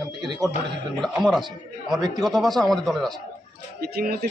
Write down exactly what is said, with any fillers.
Record ভোটে জিতবেন বলে আমার আশা, আমার ব্যক্তিগত আশা, আমাদের দলের আশা। ইতিমধ্যে